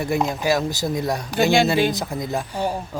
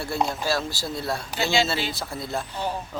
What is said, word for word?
Ganyan, kaya ang gusto nila, ganyan, ganyan na rin sa kanila. Oo.